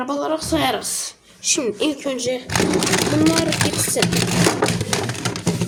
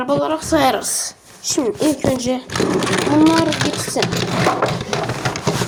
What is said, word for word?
araba olarak sayarız. Şimdi ilk önce bunlar gitsin.